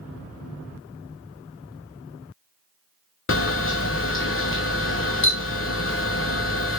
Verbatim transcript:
(no speech)